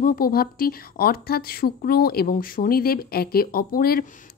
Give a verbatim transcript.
প্রভাবটি অর্থাৎ শুক্র এবং শনিদেব একে অপরের